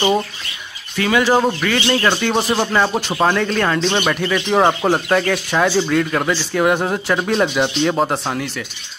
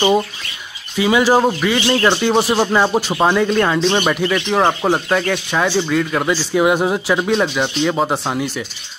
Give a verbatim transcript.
तो फीमेल जो है वो ब्रीड नहीं करती, वो सिर्फ अपने आप को छुपाने के लिए हांडी में बैठी रहती है और आपको लगता है कि शायद ये ब्रीड कर दे, जिसकी वजह से उसे चर्बी लग जाती है बहुत आसानी से।